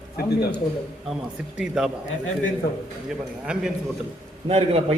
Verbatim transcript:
City dhaba. ஆமாம், city dhaba. Ambience இங்கே பாருங்கள், ஆம்பியன்ஸ் ஹோட்டல் என்ன இருக்கிற